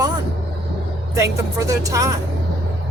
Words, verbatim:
on. Thank them for their time.